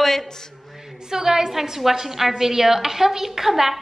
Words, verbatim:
it. So guys, thanks for watching our video. I hope you come back